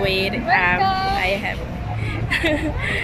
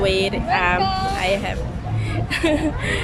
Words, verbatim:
Wait, um, I have